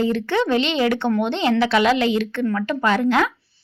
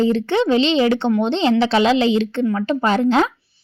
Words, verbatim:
இருக்கு. வெளியே எடுக்கும் போது எந்த கலர்ல இருக்குன்னு மட்டும் பாருங்க.